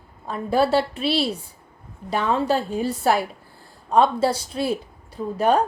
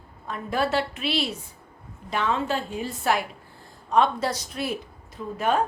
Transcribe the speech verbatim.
under the trees, down the hillside, up the street, through the